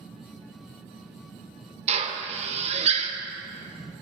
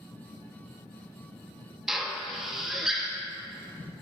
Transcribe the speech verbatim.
(no speech)